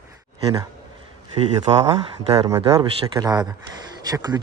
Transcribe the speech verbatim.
هنا في إضاءة داير مدار بالشكل هذا، شكله